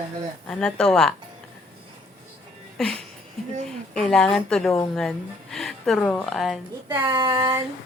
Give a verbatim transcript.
Ano to ah? Kailangan tulungan. Turuan. Ethan!